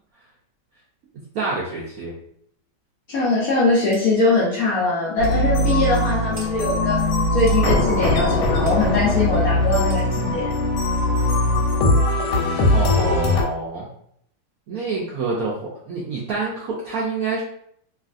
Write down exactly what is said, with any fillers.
下个学期。上个上个学期就很差了，但但是毕业的话，他们是有一个最低的绩点要求嘛，我很担心我达不到那个绩点。哦，那个的话，你你单科，它应该